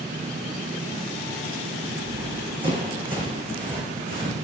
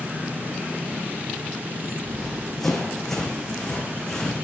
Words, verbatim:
(no speech)